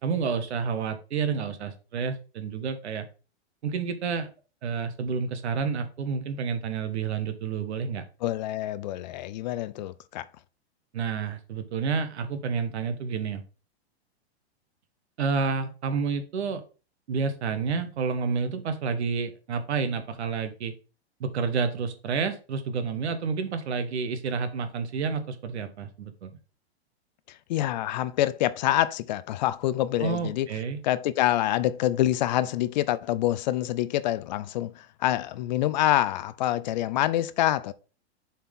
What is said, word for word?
Kamu nggak usah khawatir, nggak usah stres, dan juga kayak mungkin kita, eee, sebelum ke saran aku mungkin pengen tanya lebih lanjut dulu, boleh nggak? Boleh boleh. Gimana tuh, Kak? Nah, sebetulnya aku pengen tanya tuh gini, eee, kamu itu biasanya kalau ngemil itu pas lagi ngapain? Apakah lagi bekerja terus stres, terus juga ngemil, atau mungkin pas lagi istirahat makan siang atau seperti apa sebetulnya? Ya, hampir tiap saat sih, Kak, kalau aku ngemilnya. Jadi, Oke. ketika ada kegelisahan sedikit atau bosen sedikit, eee, langsung, ah, minum ah, apa cari yang manis kah, atau